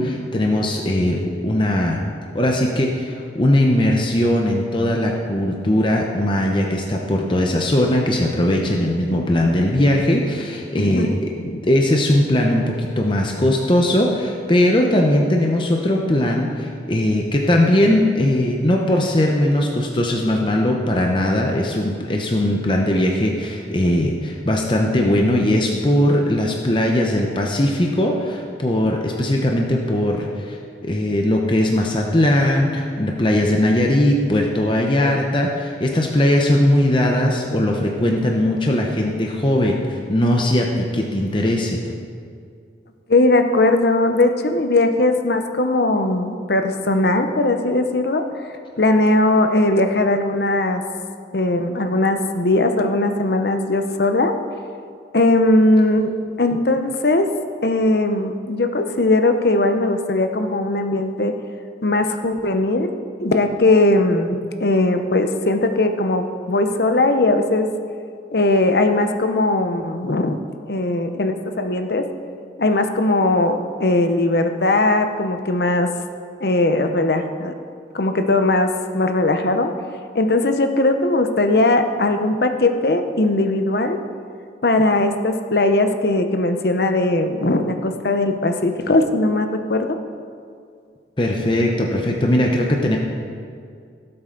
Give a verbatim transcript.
tenemos eh, una, ahora sí que una inmersión en toda la cultura maya que está por toda esa zona, que se aprovecha en el mismo plan del viaje. Eh, ese es un plan un poquito más costoso, pero también tenemos otro plan Eh, que también, eh, no por ser menos costoso es más malo, para nada, es un, es un plan de viaje eh, bastante bueno, y es por las playas del Pacífico, por, específicamente por eh, lo que es Mazatlán, playas de Nayarit, Puerto Vallarta. Estas playas son muy dadas o lo frecuentan mucho la gente joven, no sé a ti que te interese. Ok, de acuerdo. De hecho, mi viaje es más como personal, por así decirlo. Planeo eh, viajar algunas, eh, algunos días, algunas semanas yo sola. Em, entonces, em, yo considero que igual me gustaría como un ambiente más juvenil, ya que eh, pues siento que como voy sola y a veces eh, hay más como eh, en estos ambientes hay más como eh, libertad, como que más, eh, relaja, como que todo más, más relajado. Entonces yo creo que me gustaría algún paquete individual para estas playas que, que menciona de la costa del Pacífico, si no mal recuerdo. Perfecto, perfecto. Mira, creo que tenemos